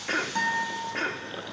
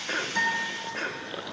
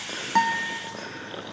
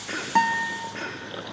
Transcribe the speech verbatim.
(no speech)